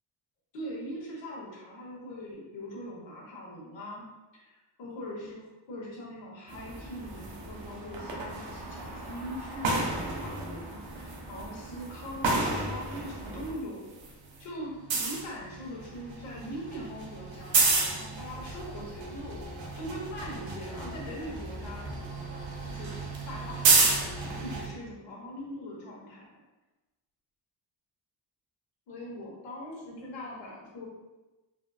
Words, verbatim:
对，英式下午茶它就会，比如说有马卡龙啊，或或者是或者是像那种 high tea，或者包括一些啥金桔马卡龙，然后司康啊，什么都有，就能感受得出，在英联欧国家，大家的生活节奏都会慢一些，而在北美国家，就是大家还是一种忙忙碌碌的状态。所以我当时最大的感触